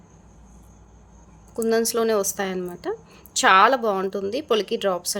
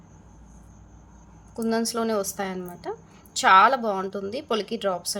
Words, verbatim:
కుందన్స్లోనే వస్తాయన్నమాట. చాలా బాగుంటుంది పొలికి డ్రాప్స్